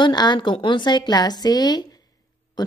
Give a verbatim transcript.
an kung unsay klase